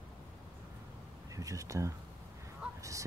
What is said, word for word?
You just uh, have to see.